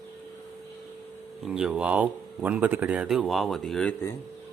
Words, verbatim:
இங்கே வாவ் ஒன்பது கிடையாது, வாவ் அது எழுத்து.